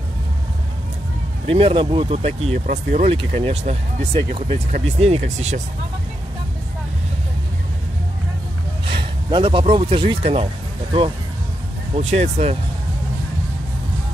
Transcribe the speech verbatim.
Примерно будут вот такие простые ролики, конечно, без всяких вот этих объяснений, как сейчас. Надо попробовать оживить канал, а то получается